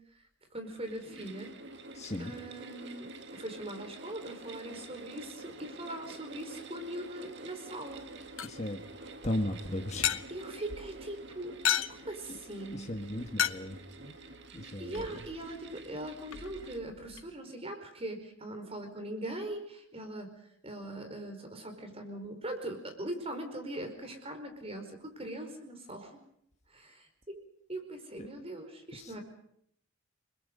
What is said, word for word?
que quando foi da filha, Sim. hum, foi chamada à escola para falarem sobre isso e falaram sobre isso com a miúda na sala. Isso é tão mau, Deus. E eu fiquei tipo, como assim? Isso é muito mau. Isso é E ela, e ela, tipo, ela contou que a professora, não sei o que, ah, porque ela não fala com ninguém, ela, ela ah, só, só quer estar no. Pronto, literalmente ali a cascar na criança, com a criança na sala. E eu pensei, meu Deus, isto não é